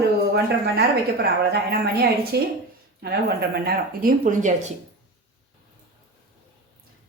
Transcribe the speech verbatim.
ஒரு ஒன்றரை மணி நேரம் வைக்க போகிறேன், அவ்வளோதான். ஏன்னா மணி ஆகிடுச்சு, அதனால் ஒன்றரை மணி நேரம். இதையும் புழிஞ்சாச்சு.